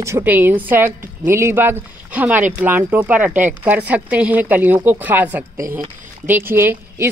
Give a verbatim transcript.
छोटे insect, mealybug हमारे प्लांटों पर अटैक कर सकते हैं, कलियों को खा सकते हैं। देखिए इस